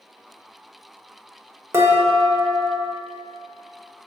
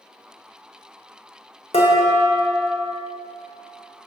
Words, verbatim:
(no speech)